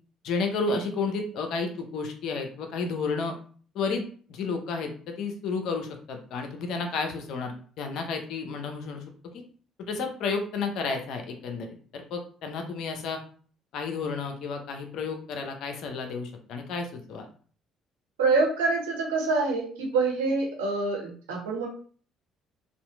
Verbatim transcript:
जेणेकरून अशी कोणती अ, काही चु गोष्टी आहेत किंवा काही धोरणं त्वरित जी लोकं आहेत, तर ती सुरू करू शकतात का? आणि तुम्ही त्यांना काय सुचवणार? ज्यांना काहीतरी म्हणणं म्हणू शकतो, की छोटासा प्रयोग त्यांना करायचा आहे एकंदरीत. तर मग त्यांना तुम्ही असा काही धोरणं किंवा काही प्रयोग करायला काय सल्ला देऊ शकता आणि काय सुचवाल? प्रयोग करायचं तर कसं आहे, की पहिले अ, आपण